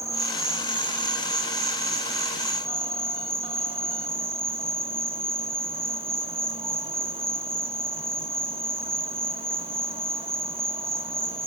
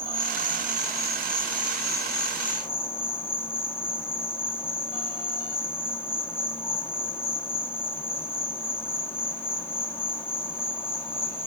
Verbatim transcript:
(no speech)